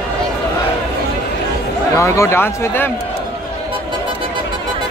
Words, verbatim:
You wanna go dance with them?